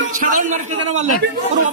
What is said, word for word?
সাধারণ মানুষকে কেন মারলেন?